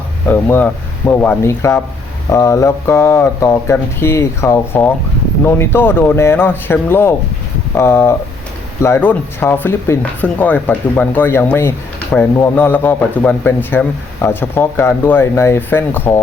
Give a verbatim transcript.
เออเมื่อเมื่อวานนี้ครับเอ่อแล้วก็ต่อกันที่ข่าวของโนนิโตโดเนเนาะแชมป์โลกเอ่อหลายรุ่นชาวฟิลิปปินส์ซึ่งก็ปัจจุบันก็ยังไม่แขวนนวมเนาะแล้วก็ปัจจุบันเป็นแชมป์เฉพาะการด้วยในเส้นของ